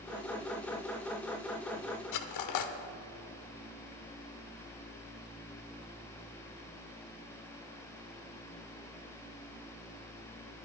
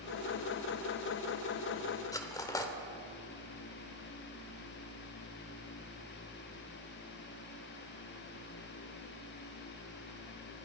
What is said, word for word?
(no speech)